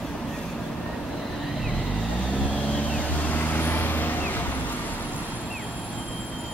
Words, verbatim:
(no speech)